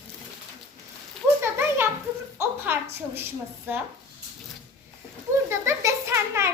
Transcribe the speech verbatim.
Burada da yaptığımız o part çalışması. Burada da desenler